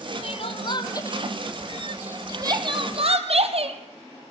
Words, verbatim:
They don't love me. They don't love me.